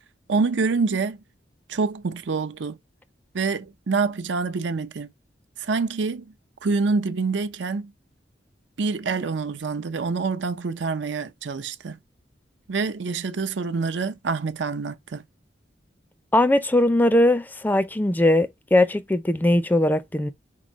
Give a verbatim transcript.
Onu görünce çok mutlu oldu ve ne yapacağını bilemedi. Sanki kuyunun dibindeyken bir el ona uzandı ve onu oradan kurtarmaya çalıştı ve yaşadığı sorunları Ahmet'e anlattı. Ahmet sorunları sakince, gerçek bir dinleyici olarak dinledi.